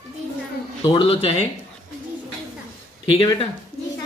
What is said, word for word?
तोड़ लो चाहे, ठीक है बेटा।